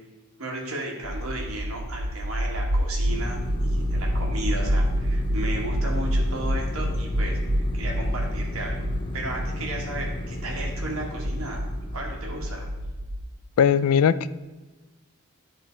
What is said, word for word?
mejor dicho, dedicando de lleno al tema de la cocina y de la comida. O sea, me gusta mucho todo esto y pues quería compartirte algo. Pero antes quería saber, ¿qué tal eres tú en la cocina? Pablo, ¿te gusta? Pues mira que